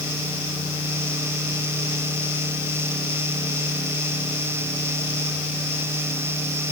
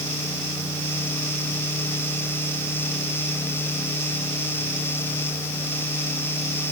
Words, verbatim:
(no speech)